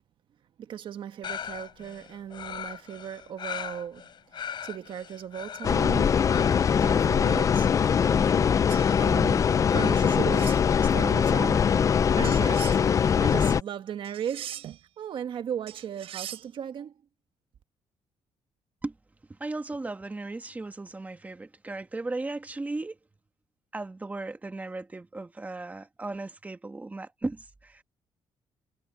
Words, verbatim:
because she was my favorite character and one of my favorite overall T V characters of all time. Love Daenerys. Oh, and have you watched uh, House of the Dragon? I also love Daenerys. She was also my favorite character, but I actually adore the narrative of uh, unescapable madness.